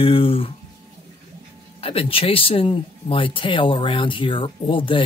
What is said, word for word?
I've been chasing my tail around here all day.